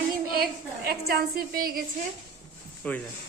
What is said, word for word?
রাহিম এক এক চান্সই পেয়ে গেছে। ওই